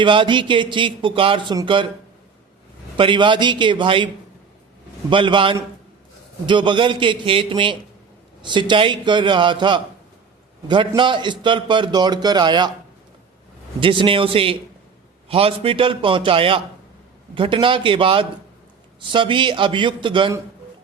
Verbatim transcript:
परिवादी के चीख पुकार सुनकर परिवादी के भाई बलवान जो बगल के खेत में सिंचाई कर रहा था घटना स्थल पर दौड़कर आया, जिसने उसे हॉस्पिटल पहुंचाया। घटना के बाद सभी अभियुक्तगण